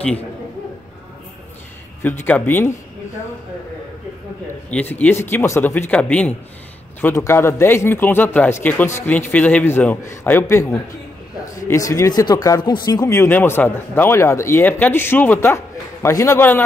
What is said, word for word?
Aqui. Filtro de cabine. E esse, esse aqui, moçada, é um filtro de cabine. Foi trocado há dez mil quilômetros atrás, que é quando esse cliente fez a revisão. Aí eu pergunto, esse filtro deve ser trocado com cinco mil, né, moçada? Dá uma olhada. E é época de chuva, tá? Imagina agora na